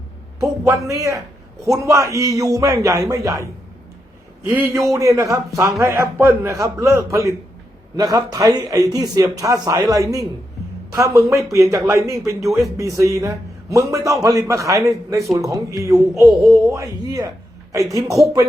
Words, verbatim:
ทุกวันนี้คุณว่า อี ยู แม่งใหญ่ไม่ใหญ่ อี ยู เนี่ยนะครับสั่งให้ Apple นะครับเลิกผลิตนะครับไทยไอ้ที่เสียบชาร์จสาย Lightning ถ้ามึงไม่เปลี่ยนจาก Lightning เป็น ยู เอส บี ซี นะมึงไม่ต้องผลิตมาขายในในส่วนของ อี ยู โอ้โหไอ้เหี้ยไอ้ทีมคุกเป็น